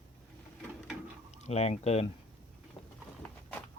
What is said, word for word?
แรงเกิน